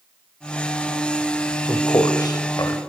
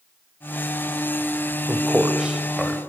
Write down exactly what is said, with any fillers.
Of course. All right.